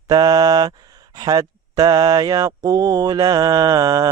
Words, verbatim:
حتى حتى يقولا